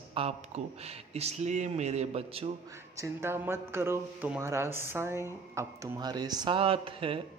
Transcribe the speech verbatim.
आपको। इसलिए मेरे बच्चों चिंता मत करो, तुम्हारा साईं अब तुम्हारे साथ है।